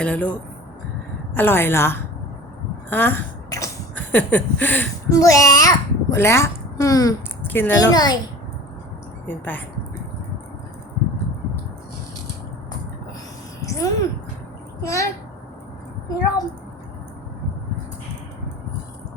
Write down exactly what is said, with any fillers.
แล้วลูกอร่อยเหรอฮะหมดแล้วหมดแล้วอืมกินแล้วลูกกินไปอืมนี่ร่ม